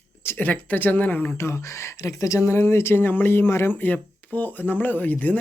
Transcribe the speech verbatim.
രക്തചന്ദനമാണ് കേട്ടോ. രക്തചന്ദനം എന്ന് വെച്ച് കഴിഞ്ഞാൽ നമ്മൾ ഈ മരം എപ്പോൾ നമ്മൾ ഇത്